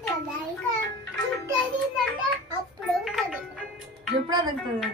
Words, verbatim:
జుట్టు ఎదుగుతుందంటే అప్పుడు ఉంటుంది. ఎప్పుడు ఎదుగుతుంది?